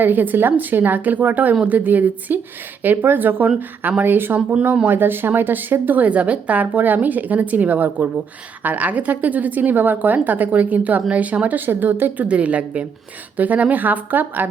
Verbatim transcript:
রেখেছিলাম সেই নারকেল কোড়াটাও এর মধ্যে দিয়ে দিচ্ছি। এরপরে যখন আমার এই সম্পূর্ণ ময়দার সেমাইটা সেদ্ধ হয়ে যাবে তারপরে আমি এখানে চিনি ব্যবহার করব। আর আগে থাকতে যদি চিনি ব্যবহার করেন তাতে করে কিন্তু আপনার এই সেমাইটা সেদ্ধ হতে একটু দেরি লাগবে। তো এখানে আমি হাফ কাপ আর